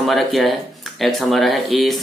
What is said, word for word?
हमारा क्या है, x हमारा है ए